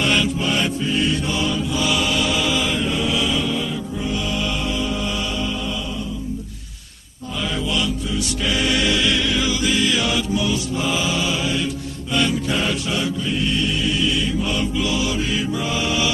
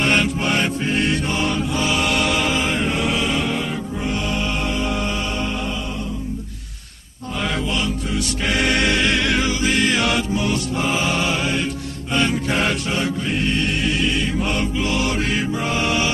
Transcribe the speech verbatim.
Plant my feet on higher ground. I want to scale the utmost height and catch a gleam of glory bright.